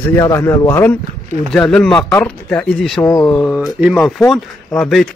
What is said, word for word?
زياره هنا لوهران وجا للمقر تاع ايديسيون ايمان فون راه بايت